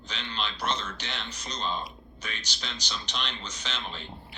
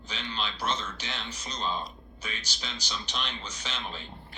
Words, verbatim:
Then my brother Dan flew out. They'd spend some time with family,